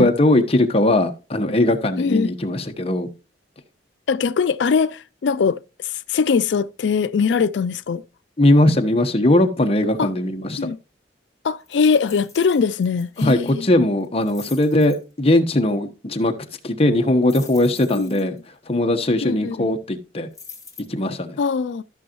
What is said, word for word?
はどう生きるかは、あの映画館で見に行きましたけど、あ、逆にあれ、なんか、席に座って見られたんですか？見ました、見ました。ヨーロッパの映画館であ、見ました。うん。あ、へえ、あ、やってるんですね。はい、こっちへえ。でも、あの、それで、現地の字幕付きで日本語で放映してたんで、友達と一緒に行うんうん。こうって言って、行きましたね。ああ。